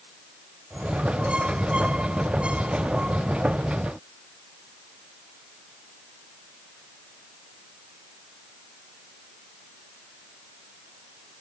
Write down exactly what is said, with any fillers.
(no speech)